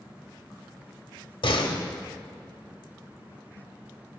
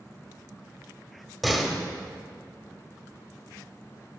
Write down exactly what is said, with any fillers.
(no speech)